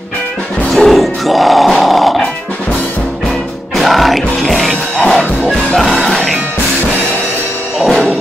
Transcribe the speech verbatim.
Puka! Guy King on